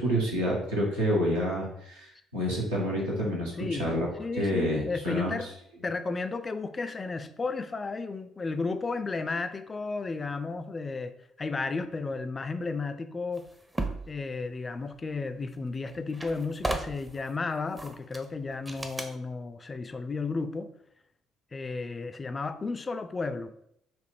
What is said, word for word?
Curiosidad, creo que voy a, voy a sentarme ahorita también a Sí, escucharla sí, sí. porque Este, yo suena, te, te sí, recomiendo que busques en Spotify un- el grupo emblemático, digamos, de, hay varios, pero el más emblemático, eh, digamos, que difundía este tipo de música se llamaba, porque creo que ya no, no se disolvió el grupo, eh, se llamaba Un Solo Pueblo.